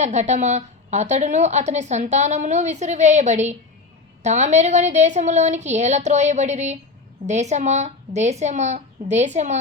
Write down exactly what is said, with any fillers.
ఘటమా అతడును అతని సంతానమును విసిరివేయబడి తామెరుగని దేశములోనికి ఏల త్రోయబడిరి. దేశమా దేశమా దేశమా